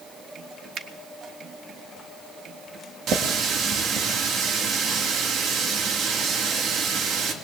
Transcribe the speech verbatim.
(no speech)